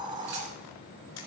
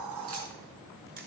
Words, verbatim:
(no speech)